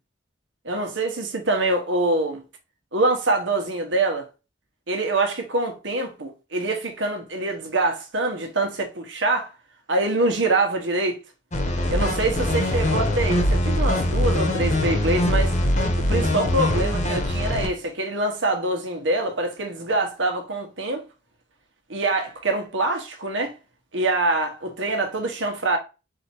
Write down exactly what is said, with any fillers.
Eu não sei se, se também o, o, o lançadorzinho dela, ele, eu acho que com o tempo ele ia ficando, ele ia desgastando de tanto você puxar, aí ele não girava direito. Eu não sei se você chegou até isso. Eu tive umas duas ou três Beyblades, mas o principal problema que eu tinha era esse. Aquele lançadorzinho dela, parece que ele desgastava com o tempo, e a, porque era um plástico, né? E a, o trem era todo chanfrado.